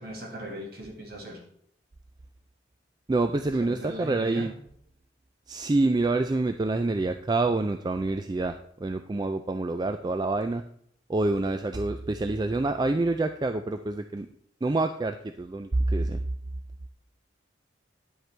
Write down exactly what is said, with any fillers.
en esta carrera y qué se piensa hacer? No, pues termino esta carrera y sí, miro a ver si me meto en la ingeniería acá o en otra universidad. Bueno, cómo hago para homologar toda la vaina. O de una vez hago especialización. Ahí miro ya qué hago, pero pues de que no me voy a quedar quieto, es lo único que sé.